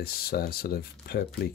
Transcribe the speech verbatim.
This uh, sort of purpley